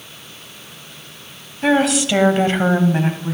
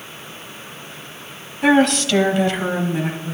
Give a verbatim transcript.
Sarah stared at her a minute.